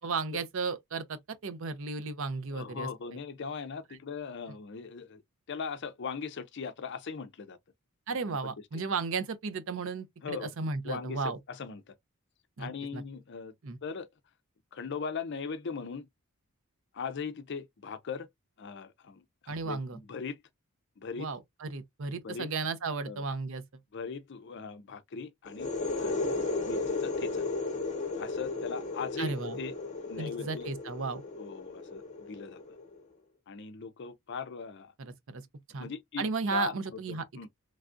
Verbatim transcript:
वांग्याचं करतात का ते भरलेली वांगी हो, वगैरे हो, असं हो. काही? नाही, तेव्हा आहे ना तिकडं हं. अ, अ, त्याला असं वांगी सटची यात्रा असंही म्हटलं जातं. अरे वाह! वाह! गणपती म्हणजे वांग्यांचं पीठ येतं म्हणून तिकडे हो, असं म्हटलं जातं. वांगी सट वॉव! असं म्हणतात. नक्कीच, नक्कीच. आणि अ, हं. तर खंडोबाला नैवेद्य म्हणून आजही तिथे भाकर, अ, अ, आणि आपले वांगं. भरीत, भरीत, वॉव! भरीत. भरीत तर भरीत, सगळ्यांनाच अ, आवडतं वांग्याचं. भरीत, अ, भाकरी आणि अ, मिरचीचा ठेचा. असं त्याला आजही अरे वाह! तिथे मिरचीचा नैवेद्य ठेचा. वॉव! हो, असं दिलं जातं. आणि लोकं फार अ, खरंच, खरंच खूप छान. म्हणजे आणि मग ह्या इतका म्हणू शकतो की आवडतो. हा इत हं.